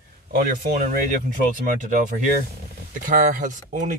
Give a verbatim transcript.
All your phone and radio controls are mounted over here. The car has only